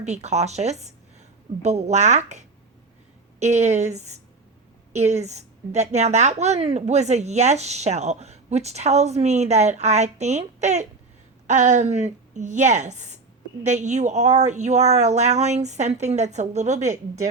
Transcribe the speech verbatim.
be cautious. Black is, is that, now that one was a yes shell, which tells me that I think that, um, yes, that you are, you are allowing something that's a little bit different.